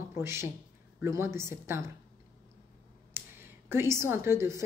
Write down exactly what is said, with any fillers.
prochain, le mois de septembre, qu'ils sont en train de faire